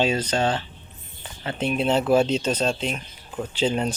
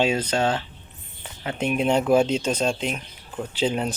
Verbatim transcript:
tayo sa ating ginagawa dito sa ating kotse lance.